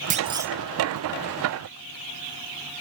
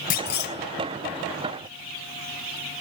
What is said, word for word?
(no speech)